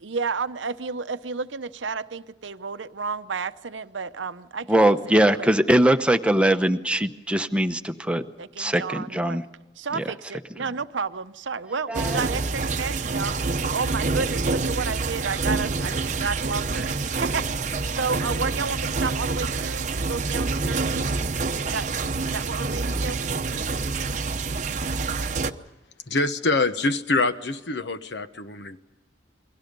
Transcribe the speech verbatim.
Yeah, um, if you if you look in the chat, I think that they wrote it wrong by accident, but um, I can well, yeah, because it looks like eleven. She just means to put second John. John. So I'll yeah, fix it. No, no problem. Sorry. Well, we got extra humanity now. Oh my goodness, look at what I did. I got a, I just got longer. So uh, we're going to stop all the way to go down to thirty. Is that what we're doing? Just, uh, just throughout, just through the whole chapter, woman